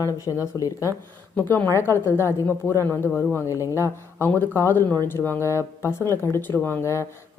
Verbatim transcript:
விஷயம் தான் சொல்லியிருக்கேன். முக்கியமாக மழை காலத்தில் தான் அதிகமாக பூரான் வந்து வருவாங்க இல்லைங்களா. அவங்க வந்து காதில் நுழைஞ்சிருவாங்க, பசங்களை கடிச்சிருவாங்க,